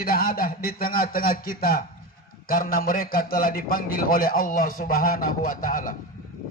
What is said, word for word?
tidak ada di tengah-tengah kita karena mereka telah dipanggil oleh Allah Subhanahu wa taala.